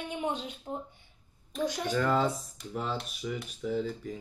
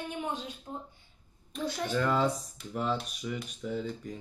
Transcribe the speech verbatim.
Nie możesz, bo... bo sześć... Raz, dwa, trzy, cztery, pięć.